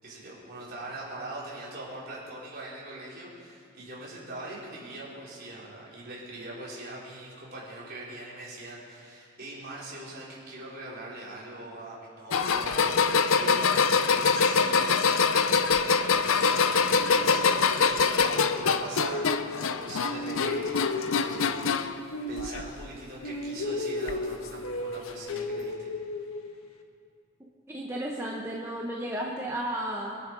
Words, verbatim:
qué sé yo, cuando estaba enamorado tenía todo amor platónico ahí en el colegio y yo me sentaba y escribía poesía, ¿verdad? Y le escribía poesía a mis compañeros que venían y me decían, hey Marce, o sea que quiero regalarle algo a mi pensar un poquitito qué quiso decir la otra persona con la poesía que le diste. Interesante, no, no llegaste a,